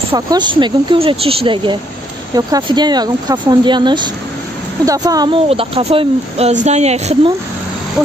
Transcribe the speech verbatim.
Fakons megum ki уже чишдеге. Yo кафедия ягум кафондиянаш. У дафа амо у да кафой здания хидмон